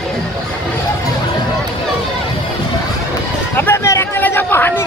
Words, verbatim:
अबे मेरा कलेजा बाहर